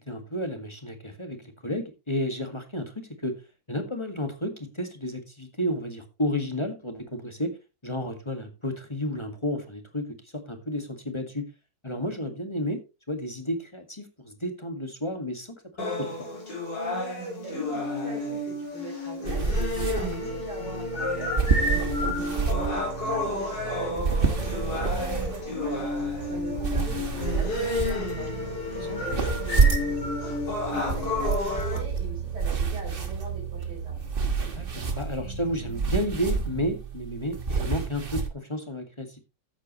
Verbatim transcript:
J'étais un peu à la machine à café avec les collègues et j'ai remarqué un truc, c'est qu'il y en a pas mal d'entre eux qui testent des activités, on va dire, originales pour décompresser, genre, tu vois, la poterie ou l'impro, enfin des trucs qui sortent un peu des sentiers battus. Alors moi, j'aurais bien aimé, tu vois, des idées créatives pour se détendre le soir, mais sans que ça prenne trop de temps. Oh, do I, do I, Tu peux mettre un peu de musique, avoir un parfum, oh, how cold, oh, do I, do ça I, dépend vraiment du contexte. Ce sont des choses que oh, how cold. et aussi ça va t'aider à vraiment décrocher ça. D'accord. Bah, alors je t'avoue, j'aime bien l'idée, mais, mais, mais, mais, ça manque un peu de confiance en ma créativité.